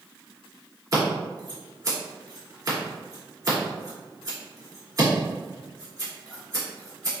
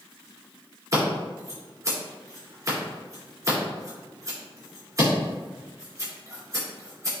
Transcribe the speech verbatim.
(no speech)